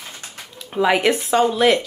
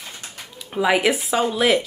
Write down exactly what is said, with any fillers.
Like, it's so lit.